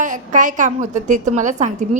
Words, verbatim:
काय काम होतं ते तुम्हाला सांगते. मी